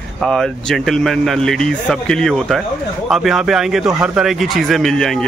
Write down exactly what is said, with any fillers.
Gentleman ladies सबके लिए होता है। आप यहाँ पे आएंगे तो हर तरह की चीज़ें मिल जाएंगी।